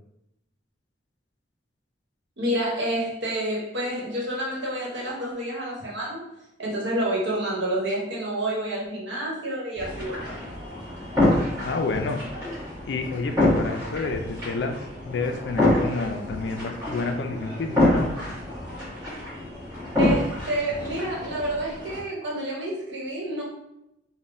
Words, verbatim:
Mira, este, pues yo solamente voy a telas dos días a la semana, entonces lo voy turnando. Los días que no voy, voy al gimnasio y así voy. Ah, bueno. Y oye, pero para eso de, de telas debes tener como también buena condición física, ¿no? Este, mira, la verdad es que cuando yo me inscribí no